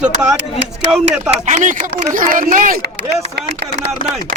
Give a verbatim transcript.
सतात हिसकावून येतात. आम्ही खपून घेणार नाही, हे सहन करणार नाही.